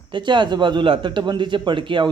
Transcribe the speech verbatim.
त्याच्या आजूबाजूला तटबंदीचे पडके